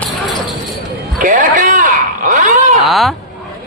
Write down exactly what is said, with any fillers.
కేక